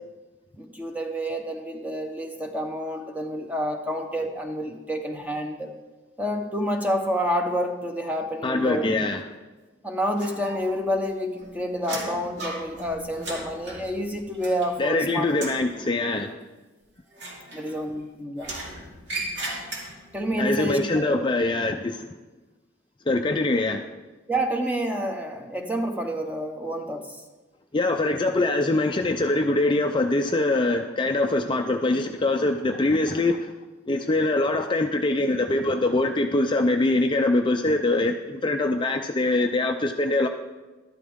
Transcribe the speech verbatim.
Give the way, then we'll uh, release that amount, then we'll uh, count it and we'll take in hand. Uh, too much of uh, hard work to the happen Hard in work, there. yeah. And now this time everybody we can create the account, then we'll uh, send the money. Uh, easy to way of uh, Directly to the smartphone. banks, yeah. That is one. Yeah. Tell me any As you mentioned, suggestion. of uh, yeah, this. Sorry, continue, yeah. Yeah, tell me uh, example for your uh, own thoughts. Yeah, for example, as you mentioned, it's a very good idea for this uh, kind of a smart workplaces because of the previously it's been a lot of time to taking the people, the old peoples or maybe any kind of people say the in front of the banks they they have to spend a lot